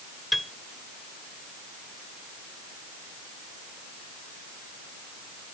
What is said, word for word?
(no speech)